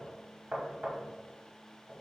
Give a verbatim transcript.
(no speech)